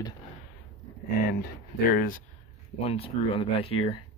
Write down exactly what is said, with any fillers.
and there is one screw on the back here